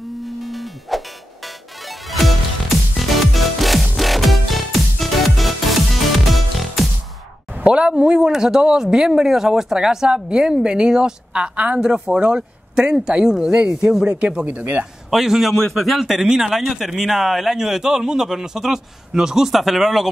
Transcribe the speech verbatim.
Hola, muy buenas a todos, bienvenidos a vuestra casa, bienvenidos a Android for All treinta y uno de diciembre, qué poquito queda. Hoy es un día muy especial, termina el año, termina el año de todo el mundo, pero nosotros nos gusta celebrarlo como